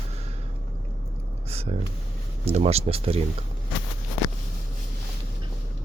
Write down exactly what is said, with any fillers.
Все, домашня сторінка.